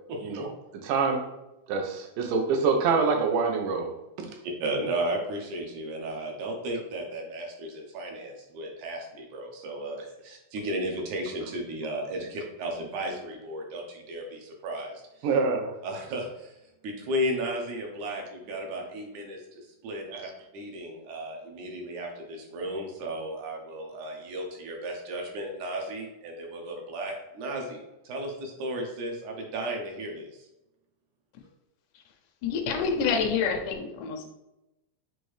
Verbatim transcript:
You know, the time that's it's a it's a kind of like a winding road. Yeah, no, I appreciate you, and I uh, don't think that that master's in finance went past me, bro. So uh, if you get an invitation to the uh, Educated House Advisory Board, don't you dare be surprised. Uh, between Nazi and Black, we've got about eight minutes to split. I have a meeting uh, immediately after this room, so I will uh, yield to your best judgment, Nazi, and then we'll go to Black. Nazi, tell us the story, sis. I've been dying to hear this. You, everything I hear, I think almost